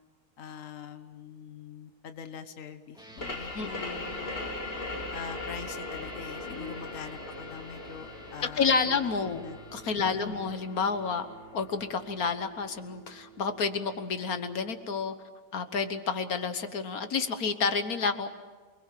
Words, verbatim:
um, padala service. Mm. Ah, pricey talaga, eh. Siguro maghahanap ako ng medyo, ah, Kakilala mo, maganda. kakilala mo Mm. halimbawa or kung may kakilala ka sabi mo, "Baka puwede mo akong bilhan ng ganito, ah, puwedeng pakidala sa gano'n." At least makita rin nila kung